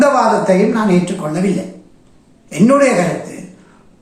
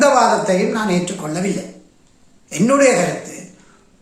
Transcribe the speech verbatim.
இந்த வாதத்தையும் நான் ஏற்றுக்கொள்ளவில்லை. என்னுடைய கருத்து